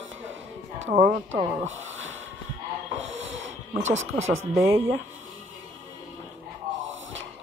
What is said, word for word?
todo, todo. Muchas cosas bellas.